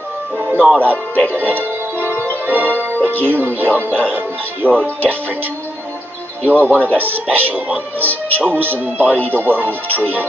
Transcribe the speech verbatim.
Not a bit of it. But you, young man, you're different. You're one of the special ones, chosen by the World Tree.